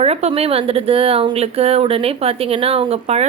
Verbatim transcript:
குழப்பமே வந்துடுது அவங்களுக்கு. உடனே பார்த்தீங்கன்னா அவங்க பழ